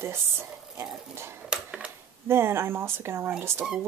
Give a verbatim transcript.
this end. Then I'm also going to run just a